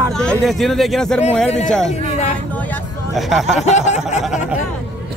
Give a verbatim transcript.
El destino te quiere hacer mujer, bicha.